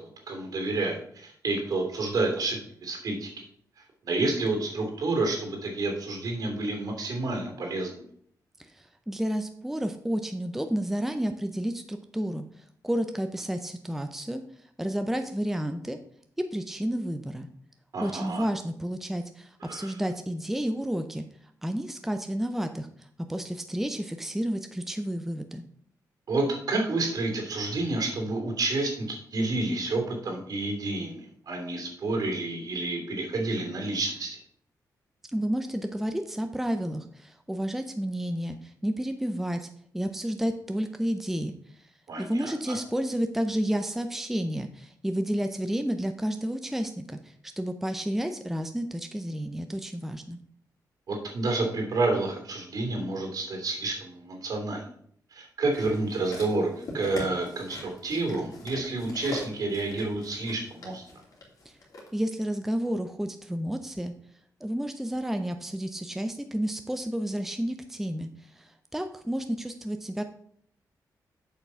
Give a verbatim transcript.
кому доверяю, и кто обсуждает ошибки без критики. А есть ли вот структура, чтобы такие обсуждения были максимально полезными? Для разборов очень удобно заранее определить структуру, коротко описать ситуацию, разобрать варианты и причины выбора. Очень Ага, важно получать, обсуждать идеи и уроки, а не искать виноватых, а после встречи фиксировать ключевые выводы. вот как выстроить обсуждение, чтобы участники делились опытом и идеями, а не спорили или переходили на личности? Вы можете договориться о правилах, уважать мнение, не перебивать и обсуждать только идеи. И вы можете Понятно. использовать также «я-сообщение» и выделять время для каждого участника, чтобы поощрять разные точки зрения. Это очень важно. Вот даже при правилах обсуждения может стать слишком эмоциональным. Как вернуть разговор к э, конструктиву, если участники реагируют слишком остро? Если разговор уходит в эмоции, вы можете заранее обсудить с участниками способы возвращения к теме. Так можно чувствовать себя